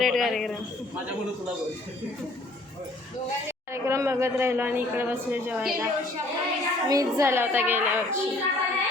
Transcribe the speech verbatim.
कार्यक्रम बघत राहिलो आणि इकडे बसले जेवायला. मीच झाला होता गेल्या वर्षी.